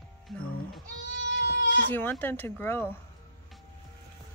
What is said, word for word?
No. Because you want them to grow.